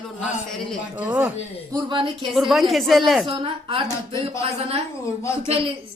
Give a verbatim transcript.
Oh. Kurbanı keserler. Kurban keserler. Sonra artık büyük kazana küpeli